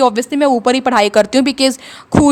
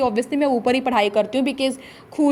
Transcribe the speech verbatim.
obviously मैं ऊपर ही पढ़ाई करती हूँ बिकॉज खुद